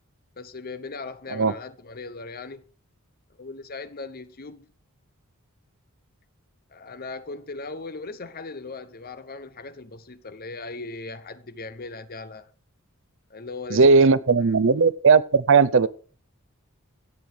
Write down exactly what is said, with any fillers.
بس ب- بنعرف نعمل على اه. قد ما نقدر يعني. واللي ساعدنا اليوتيوب. انا كنت الاول ولسه لحد دلوقتي بعرف اعمل الحاجات البسيطه اللي هي اي حد بيعملها دي، على اللي هو زي لسه ايه مثلا؟ مثلا؟ يعني ايه اكتر حاجه انت